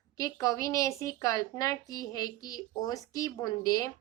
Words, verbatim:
कि कवि ने ऐसी कल्पना की है कि ओस की बूंदें